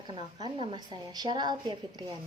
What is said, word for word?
Perkenalkan, nama saya Syara Altia Fitriani.